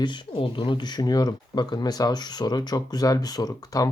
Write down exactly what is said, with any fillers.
olduğunu düşünüyorum. Bakın mesela şu soru çok güzel bir soru. Tam